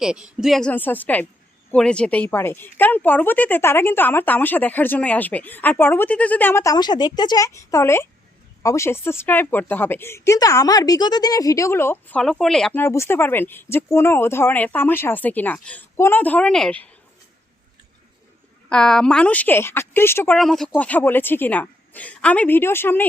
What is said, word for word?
থেকে দুই একজন সাবস্ক্রাইব করে যেতেই পারে, কারণ পরবর্তীতে তারা কিন্তু আমার তামাশা দেখার জন্যই আসবে। আর পরবর্তীতে যদি আমার তামাশা দেখতে চায় তাহলে অবশ্যই সাবস্ক্রাইব করতে হবে। কিন্তু আমার বিগত দিনের ভিডিওগুলো ফলো করলে আপনারা বুঝতে পারবেন যে কোনো ধরনের তামাশা আছে কিনা, কোনো ধরনের মানুষকে আকৃষ্ট করার মতো কথা বলেছি কিনা। আমি ভিডিওর সামনে